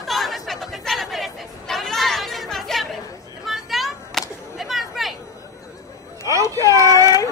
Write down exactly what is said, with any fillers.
Todo el respeto que se les merece. La violada de la para siempre. Hermanos down, hermanos break. Okay.